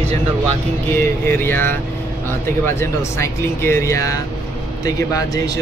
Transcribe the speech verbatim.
general walking के area, ते के बाद जनरल साइकिलिंग के एरिया, ते के बाद जैसे